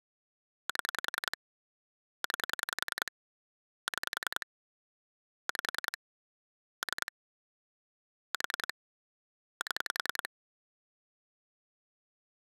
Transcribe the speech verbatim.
(no speech)